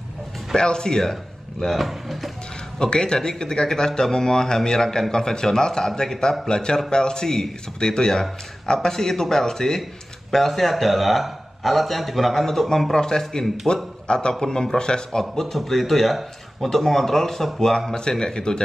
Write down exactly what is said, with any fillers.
P L C ya. Nah, oke, jadi ketika kita sudah memahami rangkaian konvensional, saatnya kita belajar P L C. Seperti itu ya. Apa sih itu P L C? P L C adalah alat yang digunakan untuk memproses input ataupun memproses output, seperti itu ya, untuk mengontrol sebuah mesin kayak gitu.